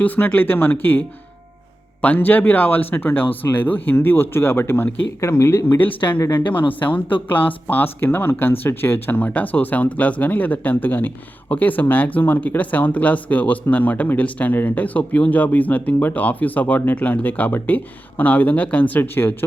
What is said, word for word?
చూసుకున్నట్లయితే మనకి పంజాబీ రావాల్సినటువంటి అవసరం లేదు, హిందీ వచ్చు కాబట్టి మనకి ఇక్కడ మిడిల్ మిడిల్ స్టాండర్డ్ అంటే మనం సెవెంత్ క్లాస్ పాస్ కింద మనం కన్సిడర్ చేయొచ్చు అనమాట. సో సెవెంత్ క్లాస్ కానీ లేదా టెన్త్ కానీ. ఓకే, సో మ్యాక్సిమం మనకి ఇక్కడ సెవెంత్ క్లాస్ వస్తుందన్నమాట మిడిల్ స్టాండర్డ్ అంటే. So peon job is nothing but office subordinate లాంటిదే కాబట్టి మనం ఆ విధంగా కన్సిడర్ చేయొచ్చు.